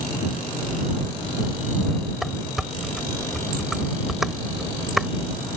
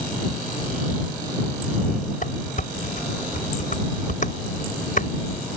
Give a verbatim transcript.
(no speech)